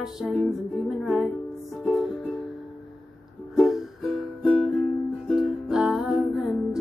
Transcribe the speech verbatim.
and human rights. Lavender.